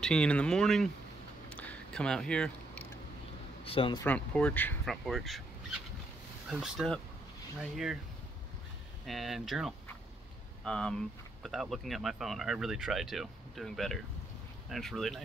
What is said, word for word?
In the morning, come out here, sit on the front porch, front porch, post up right here, and journal um, without looking at my phone. I really try to, doing better, and it's really nice.